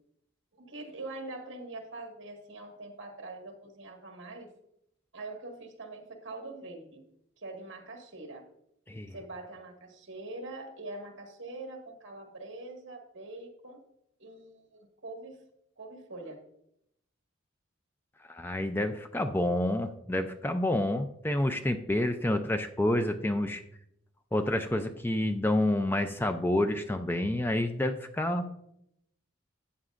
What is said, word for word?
O que eu ainda aprendi a fazer, assim, há um tempo atrás, eu cozinhava mais. Aí o que eu fiz também foi caldo verde, que é de macaxeira. Você E, bate a macaxeira e é macaxeira com calabresa, bacon e couve, couve-folha. aí deve ficar bom, deve ficar bom. Tem os temperos, tem outras coisas, tem os, outras coisas que dão mais sabores também. Aí deve ficar